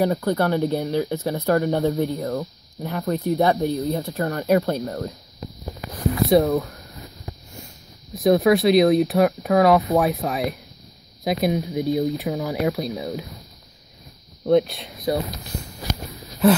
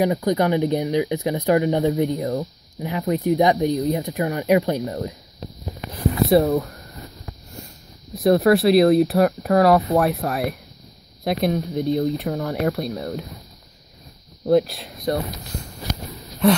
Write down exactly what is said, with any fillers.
Gonna click on it again, there, it's gonna start another video, and halfway through that video you have to turn on airplane mode. So, so the first video you tur turn off Wi-Fi, second video you turn on airplane mode, which, so...